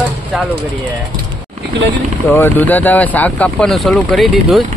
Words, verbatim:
ચાલુ કરીએ તો દુધાત હવે શાક કાપવાનું શરૂ કરી દીધું.